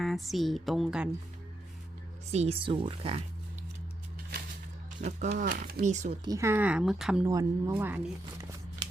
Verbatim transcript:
สี่ตรงกันสี่สูตรค่ะแล้วก็มีสูตรที่ห้าเมื่อคำนวณเมื่อวานนี้